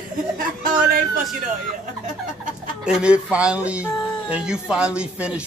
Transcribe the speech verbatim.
Oh, they fucking up, yeah. And it finally, and you finally finished